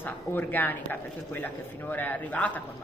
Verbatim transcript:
organica, perché quella che finora è arrivata con